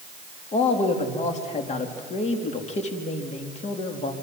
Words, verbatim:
All would have been lost had not a brave little kitchen maid named Tilda von